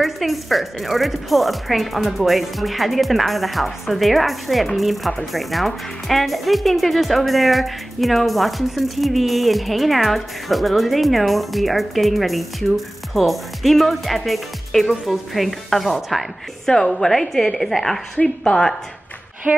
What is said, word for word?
First things first, in order to pull a prank on the boys, we had to get them out of the house. So they are actually at Mimi and Papa's right now, and they think they're just over there, you know, watching some T V and hanging out. But little do they know, we are getting ready to pull the most epic April Fool's prank of all time. So what I did is I actually bought